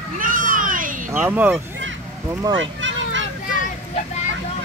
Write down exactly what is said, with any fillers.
Nine. Almost. One more.